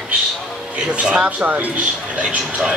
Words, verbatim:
It has taps on it.